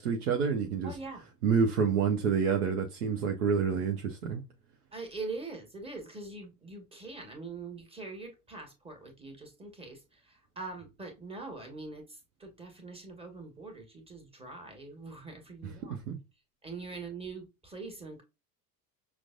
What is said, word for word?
to each other, and you can just oh, yeah. move from one to the other. That seems like really, really interesting. Uh, it is. It is, because you, you can. I mean, you carry your passport with you just in case. Um, but no, I mean, it's the definition of open borders. You just drive wherever you want. And you're in a new place and